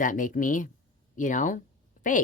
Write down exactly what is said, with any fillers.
that make me, you know,